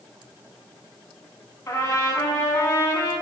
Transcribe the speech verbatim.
(no speech)